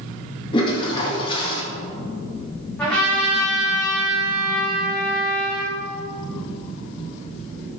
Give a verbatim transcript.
(no speech)